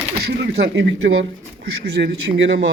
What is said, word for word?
Şurada bir tane ibikli var. Kuş güzeli, çingene mavi.